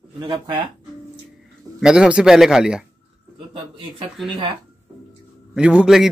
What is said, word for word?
तूने कब खाया? मैं तो सबसे पहले खा लिया। तो तब एक साथ क्यों नहीं खाया? मुझे भूख लगी।